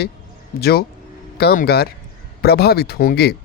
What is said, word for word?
जो कामगार प्रभावित होंगे।